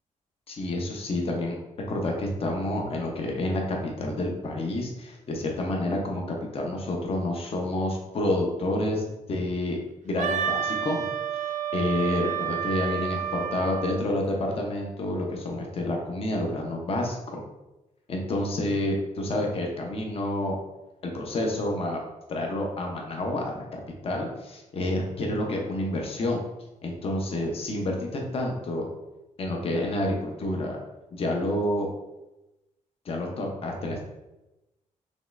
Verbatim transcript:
Sí, eso sí, también recordar que estamos en lo que en la capital del país. De cierta manera, como capital, nosotros no somos productores de granos básicos. Eh, recuerda que ya vienen exportados dentro de los departamentos lo que son este, la comida, los granos básicos. Entonces, tú sabes que el camino, el proceso, ma- traerlo a Managua, a la capital, eh, requiere lo que es una inversión. Entonces, si invertiste tanto en lo que es en la agricultura, ya lo, ya lo to- has- tenés